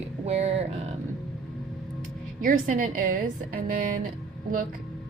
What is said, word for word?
where um, your ascendant is, and then look